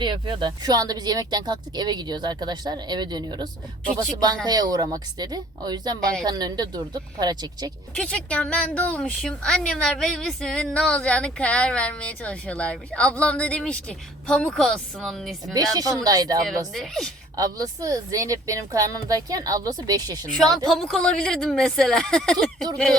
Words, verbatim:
yapıyor da. Şu anda biz yemekten kalktık, eve gidiyoruz arkadaşlar. Eve dönüyoruz. Küçük, babası bankaya uğramak istedi. O yüzden bankanın evet. önünde durduk. Para çekecek. Küçükken ben doğmuşum. Annemler benim ismimin ne olacağını karar vermeye çalışıyorlarmış. Ablam da demiş ki Pamuk olsun onun ismi. beş yaşındaydı ablası. Demiş. Ablası Zeynep benim karnımdayken ablası beş yaşındaydı. Şu an Pamuk olabilirdim mesela. Tutturdu.